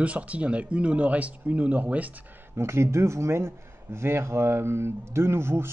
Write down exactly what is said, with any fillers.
deux sorties, il y en a une au nord-est, une au nord-ouest. Donc les deux vous mènent vers euh, deux nouveaux